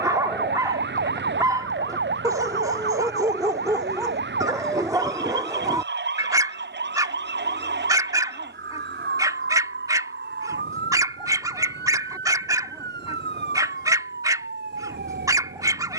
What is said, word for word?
(no speech)